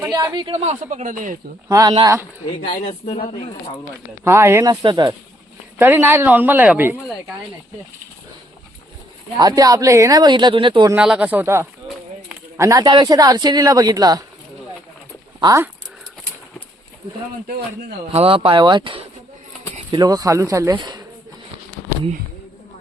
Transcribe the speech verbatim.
म्हणजे आम्ही इकडे मासे पकडायला यायचो. हा ना, हे काय नसतं ना, ते खाऊन वाटलं. हा हे नसतं तर तरी नाही, नॉर्मल आहे अभि, काय नाही. आता आपलं हे नाही बघितलं तुझे तोरणाला कसं होता, आणि त्यापेक्षा तर अर्शेलीला बघितला. हा हवा पायवाट, ही लोक खालून चालले.